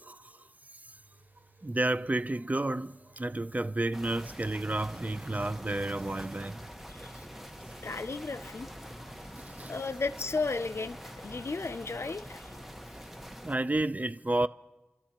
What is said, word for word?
They are pretty good. I took a beginner's calligraphy class there a while back. Calligraphy? Uh, that's so elegant. Did you enjoy it? I did. It was